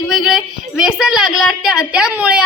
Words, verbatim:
वेगवेगळे व्यसन लागला त्या त्यामुळे